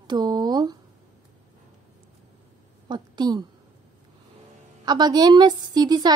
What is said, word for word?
दो और तीन। अब अगेन मैं सीधी साइड